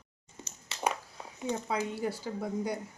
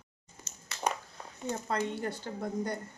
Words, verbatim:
ಯಪ್ಪ ಈಗಷ್ಟೇ ಬಂದೆ.